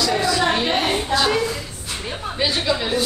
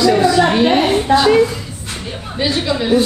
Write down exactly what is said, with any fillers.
Seus vinte. Beijo, cabelo.